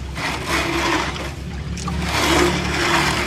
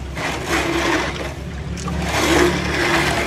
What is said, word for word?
(no speech)